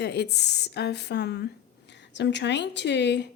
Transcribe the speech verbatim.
it's I've um so I'm trying to